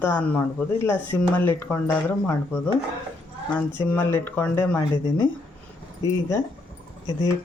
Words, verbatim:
On ಮಾಡ್ಬೋದು, ಇಲ್ಲ ಸಿಮ್ಮಲ್ಲಿ ಇಟ್ಕೊಂಡಾದರೂ ಮಾಡ್ಬೋದು. ನಾನು ಸಿಮ್ಮಲ್ಲಿ ಇಟ್ಕೊಂಡೇ ಮಾಡಿದ್ದೀನಿ. ಈಗ ಇದು